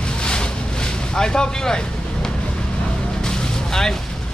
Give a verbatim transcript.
I told you right. I